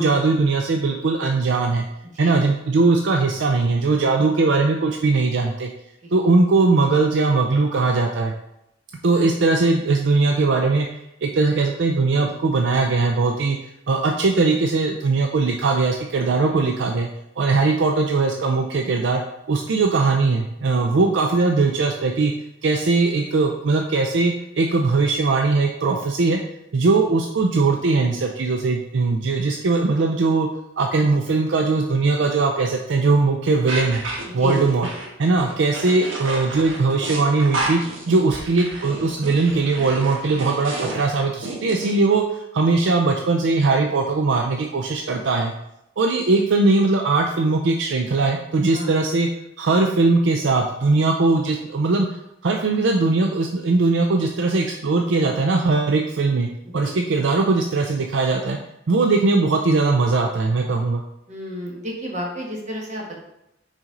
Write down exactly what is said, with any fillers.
जादुई दुनिया से बिल्कुल अनजान हैं, है ना? जिन जो उसका हिस्सा नहीं है, जो जादू के बारे में कुछ भी नहीं जानते, तो उनको मगल्स या मगलू कहा जाता है। तो इस तरह से इस दुनिया के बारे में एक तरह से कह सकते हैं दुनिया को बनाया गया है बहुत ही अ, अच्छे तरीके से दुनिया को लिखा गया है, इसके किरदारों को लिखा गया है और हैरी पॉटर जो है इसका मुख्य किरदार, उसकी जो कहानी है अ, वो काफ़ी ज़्यादा दिलचस्प है कि कैसे एक मतलब कैसे एक भविष्यवाणी है, एक प्रोफेसी है, जो उसको जोड़ती है इन सब चीज़ों से उम, ज जिसके बाद मतलब जो आप कहें फ़िल्म का जो इस दुनिया का जो आप कह सकते हैं जो मुख्य विलेन है, वोल्डेमॉर्ट, है ना? कैसे अ, जो एक भविष्यवाणी हुई थी, जो उसके लिए अ, उस विलेन के लिए वोल्डेमॉर्ट के लिए बहुत बड़ा खतरा साबित हो सकती है, इसीलिए वो हमेशा बचपन से ही हैरी पॉटर को मारने की कोशिश करता है। और ये एक फ़िल्म नहीं मतलब आठ फ़िल्मों की एक श्रृंखला है, तो जिस तरह से हर फ़िल्म के साथ दुनिया को जिस मतलब हर फ़िल्म के साथ दुनिया को इस इन दुनिया को जिस तरह से एक्सप्लोर किया जाता है ना हर एक फ़िल्म में और इसके किरदारों को जिस तरह से दिखाया जाता है, वो देखने में बहुत ही ज़्यादा मज़ा आता है, मैं कहूँगा। हुँ, देखिए वाक़ई जिस तरह से आप बत